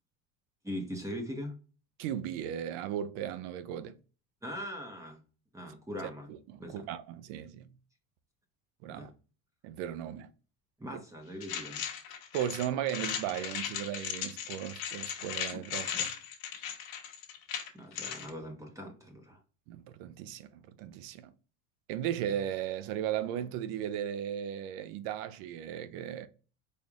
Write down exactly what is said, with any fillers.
Chi, chi sacrifica? Q B è a volpe a nove code. Ah, ah, Sì, Kurama. Pensavo. Kurama, sì, sì, Kurama, Ah, è il vero nome. mazza, sacrifica. Forse, ma magari mi sbaglio, non ti dovrei spo- spo- spoilerare troppo. Ah, cioè, è una cosa importante allora. Importantissimo, importantissimo. E invece sono arrivato al momento di rivedere Itachi che, che